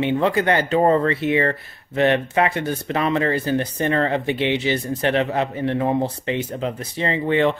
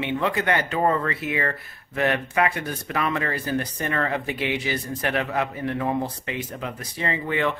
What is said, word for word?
I mean, look at that door over here. The fact that the speedometer is in the center of the gauges instead of up in the normal space above the steering wheel